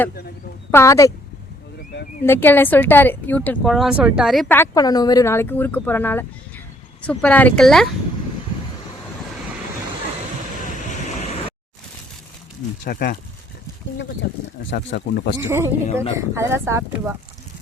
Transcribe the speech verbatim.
பாதை இந்த கிழமை சொல்லிட்டாரு யூடியூப் போடலாம் சொல்லிட்டாரு. பேக் பண்ணணும் வெறும் நாளைக்கு ஊருக்கு போகிறனால. சூப்பராக இருக்குல்ல. சாக்கா இன்னும் கொஞ்சம் சாக்கு சாக்கு ஒன்று ஃபஸ்ட்டு அதெல்லாம் சாப்பிட்டுருவா.